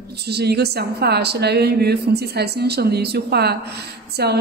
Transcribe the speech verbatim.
就是一个想法，是来源于冯骥才先生的一句话，叫